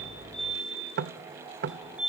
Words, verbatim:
(no speech)